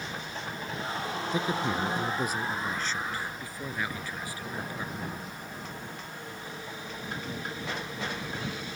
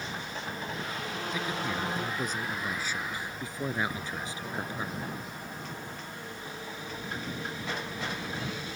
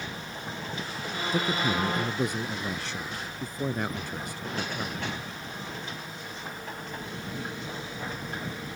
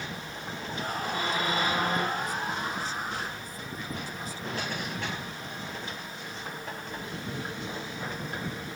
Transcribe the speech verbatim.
Take the pen and the bosom of thy shirt before thou enterest in the apartment.